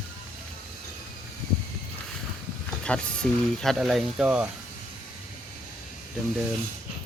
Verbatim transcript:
คัดซีคัดอะไรก็เดิมๆ